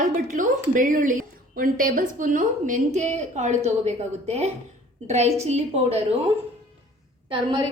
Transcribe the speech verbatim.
ಕಾಲು ಬಟ್ಲು ಬೆಳ್ಳುಳ್ಳಿ, ಒಂದು ಟೇಬಲ್ ಸ್ಪೂನು ಮೆಂತ್ಯ ಕಾಳು ತೊಗೋಬೇಕಾಗುತ್ತೆ, ಡ್ರೈ ಚಿಲ್ಲಿ ಪೌಡರು, ಟರ್ಮರಿಕ್